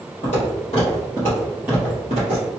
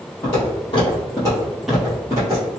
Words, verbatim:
(no speech)